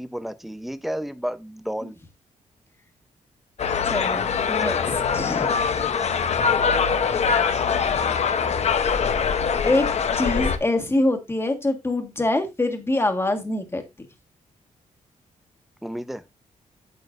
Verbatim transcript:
होना चाहिए। ये क्या ये डॉल एक चीज ऐसी होती है जो टूट जाए फिर भी आवाज नहीं करती। उम्मीद है